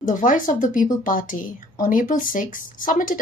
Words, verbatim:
The Voice of the People Party, on April sixth, submitted